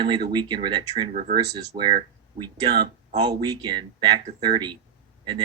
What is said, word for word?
finally the weekend where that trend reverses, where we dump all weekend back to thirty,